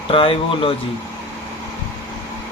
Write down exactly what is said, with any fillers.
Tribology.